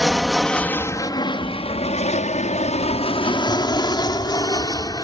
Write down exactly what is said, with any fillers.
(no speech)